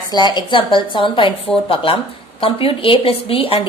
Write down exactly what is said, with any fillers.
Example seven point four பார்க்கலாம். Compute a plus b and